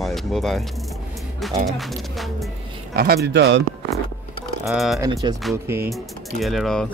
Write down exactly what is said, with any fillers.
Right, bye bye. Uh, I have it done. Uh, N H S booking, P L R,